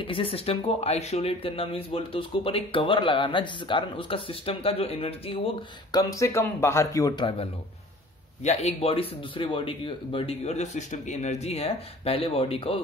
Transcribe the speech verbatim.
किसी सिस्टम को आइसोलेट करना मीन्स बोले तो उसके ऊपर एक कवर लगाना जिस कारण उसका सिस्टम का जो एनर्जी है वो कम से कम बाहर की ओर ट्रैवल हो, या एक बॉडी से दूसरे बॉडी की बॉडी की ओर जो सिस्टम की एनर्जी है पहले बॉडी को